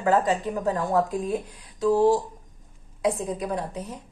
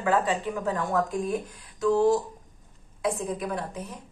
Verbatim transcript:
बड़ा करके मैं बनाऊं आपके लिए, तो ऐसे करके बनाते हैं।